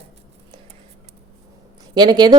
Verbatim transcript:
எனக்கு எது